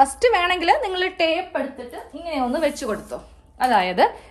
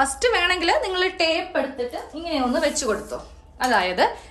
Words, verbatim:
First വേണമെങ്കിൽ നിങ്ങൾ tape എടുത്തിട്ട് ഇങ്ങനെ ഒന്ന് വെച്ച് കൊടുത്തോ. അതായത്